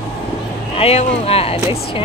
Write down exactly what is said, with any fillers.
Ayaw mong aalis siya.